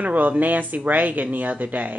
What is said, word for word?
funeral of Nancy Reagan the other day.